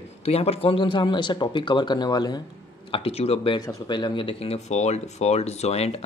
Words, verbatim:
तो यहाँ पर कौन कौन सा हम ऐसा टॉपिक कवर करने वाले हैं, एप्टीट्यूड ऑफ बैट, सबसे पहले हम ये देखेंगे फॉल्ट, फॉल्ट जॉइंट,